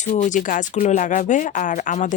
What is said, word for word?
কিছু ওই যে গাছগুলো লাগাবে আর আমাদের